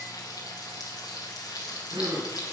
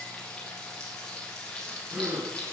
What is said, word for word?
Hmm.